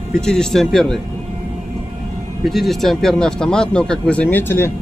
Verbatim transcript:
пятидесятиамперный. пятидесятиамперный автомат, но, как вы заметили,